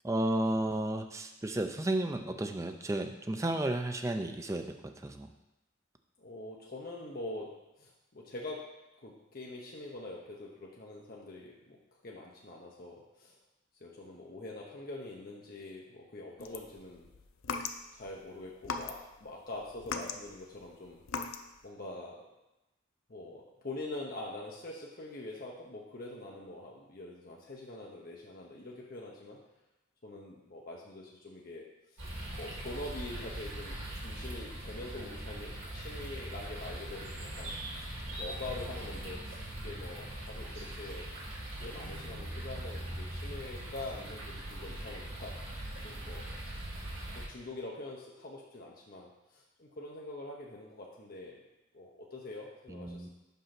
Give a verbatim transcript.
어 글쎄요. 선생님은 어떠신가요? 제가 좀 생각을 할 시간이 있어야 될 것 같아서. 어 저는 뭐 뭐 제가 그 게임이 취미거나 옆에서 그렇게 하는 사람들이 뭐 크게 많지는 않아서 글쎄요. 저는 뭐 오해나 편견이 있는지 뭐 그게 어떤 건지는 잘 모르겠고 뭐, 아, 뭐 아까 앞서서 말씀드린 것처럼 좀 뭔가 뭐 본인은 아 나는 스트레스 풀기 위해서 하고 뭐 그래서 나는 뭐 한, 예를 들어서 한 세 시간 한다 네 시간 한다 이렇게 표현하지만 저는 뭐 말씀드렸듯이 좀 이게 뭐 본업이 사실 좀 중심이 되면서 우리 삶의 취미라는 말 그대로 약간 여가를 하는 건데 이게 뭐 다들 그렇게 꽤 많은 시간을 투자하는 그 취미가 아니면 그걸 잘못하 뭐 중독이라고 표현하고 싶진 않지만 좀 그런 생각을 하게 되는 것 같은데 뭐 어떠세요? 생각하셨을 때? 음.